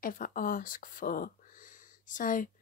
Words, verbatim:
ever ask for. So